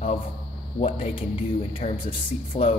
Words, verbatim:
of what they can do in terms of seat flow